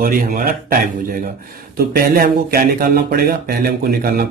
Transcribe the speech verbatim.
और ये हमारा टाइम हो जाएगा। तो पहले हमको क्या निकालना पड़ेगा, पहले हमको निकालना